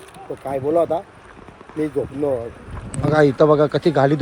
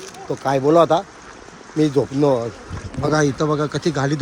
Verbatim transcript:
तो काय बोला होता मी झोपलो. बघा इथं बघा कशी गाडी